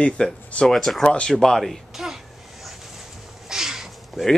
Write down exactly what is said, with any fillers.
underneath it, so it's across your body. Okay. There you go.